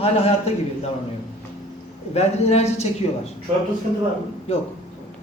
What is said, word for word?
hala hayatta gibi davranıyor. Verdiğin enerji çekiyorlar. Şu an sıkıntı var mı? Yok.